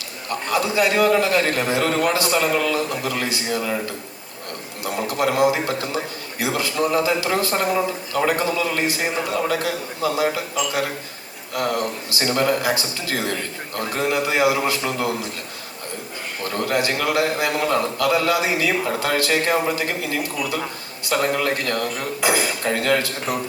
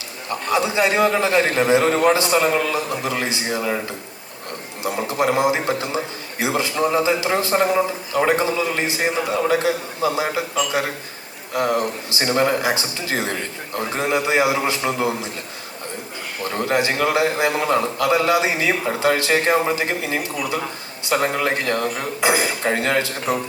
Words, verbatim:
അത് കാര്യമാക്കേണ്ട കാര്യമില്ല. വേറെ ഒരുപാട് സ്ഥലങ്ങളിൽ നമുക്ക് റിലീസ് ചെയ്യാനായിട്ട് നമ്മൾക്ക് പരമാവധി പറ്റുന്ന, ഇത് പ്രശ്നമല്ലാത്ത എത്രയോ സ്ഥലങ്ങളുണ്ട്, അവിടെയൊക്കെ നമ്മൾ റിലീസ് ചെയ്യുന്നുണ്ട്. അവിടെയൊക്കെ നന്നായിട്ട് ആൾക്കാർ സിനിമനെ ആക്സെപ്റ്റും ചെയ്ത് കഴിഞ്ഞു. അവർക്ക് അതിനകത്ത് യാതൊരു പ്രശ്നവും തോന്നുന്നില്ല. അത് ഓരോ രാജ്യങ്ങളുടെ നിയമങ്ങളാണ്. അതല്ലാതെ ഇനിയും അടുത്ത ആഴ്ചയൊക്കെ ആകുമ്പോഴത്തേക്കും ഇനിയും കൂടുതൽ സ്ഥലങ്ങളിലേക്ക് ഞങ്ങൾക്ക് കഴിഞ്ഞ ആഴ്ച